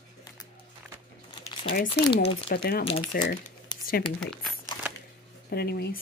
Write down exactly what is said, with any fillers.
Sorry, I was saying molds, but they're not molds, they're stamping plates. But anyways.